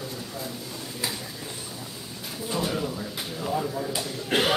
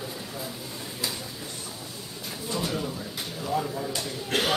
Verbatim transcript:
A lot of other things.